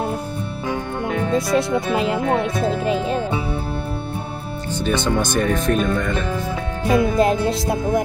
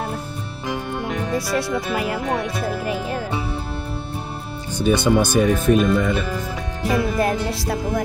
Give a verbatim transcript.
Men det känns som att man gör målfull grejer. Så det som man ser i filmer? Händer nästan på varje